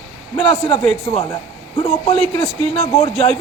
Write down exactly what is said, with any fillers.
मेरा सिर्फ एक सवाल है, फिर ओपनली क्रिस्टीना गोड जाए